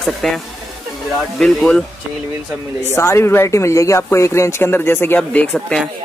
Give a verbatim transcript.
सकते हैं बिल्कुल, चेल वेल सब मिलेगी, सारी वैरायटी मिल जाएगी आपको एक रेंज के अंदर, जैसे कि आप देख सकते हैं।